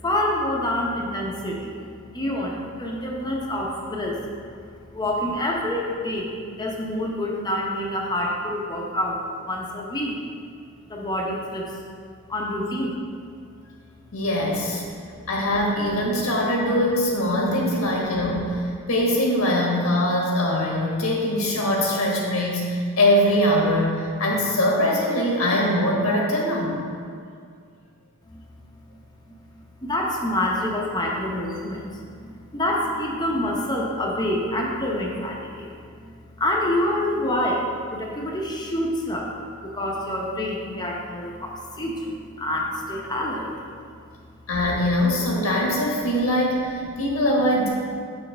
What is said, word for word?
far more than intensity. Even twenty minutes of brisk walking every day does more good than doing a hardcore workout once a week. The body thrives on routine. Yes, I have even started doing small things like, you know, pacing while on calls or, you know, taking short stretch breaks every hour. And surprisingly, I am more productive now. That's magic of micro movements. That's keep the muscle awake and prevent fatigue. And you know why productivity shoots up because your brain gets more oxygen and stay alert. And you know, sometimes I feel like people avoid